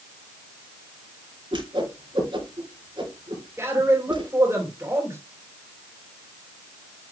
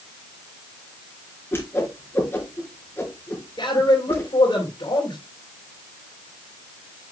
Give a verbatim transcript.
Gather and look for them, dogs!